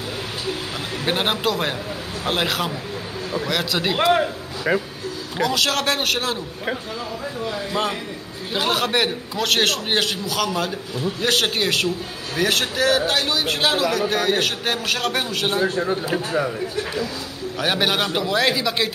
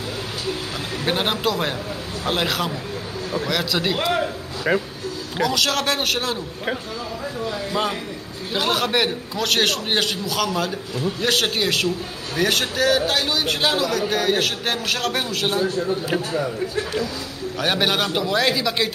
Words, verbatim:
בן אדם טוב היה, אללה ירחמו. הוא היה צדיק. כן? כמו משה רבנו שלנו. כן. מה? צריך לכבד. כמו שיש את מוחמד, יש את ישו, ויש את האלוהים שלנו, ויש את משה רבנו שלנו. היה בן אדם טוב. הוא היה איתי בקייטנה.